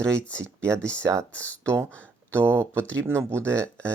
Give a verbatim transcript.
тридцять, п'ятдесят, сто, то потрібно буде